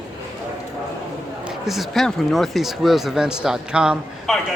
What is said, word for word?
This is Pam from Northeast Wheels Events dot com.